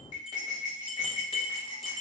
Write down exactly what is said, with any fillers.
(no speech)